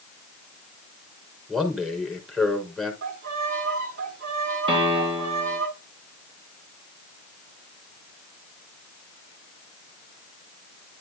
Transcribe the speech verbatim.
One day, a pair of bent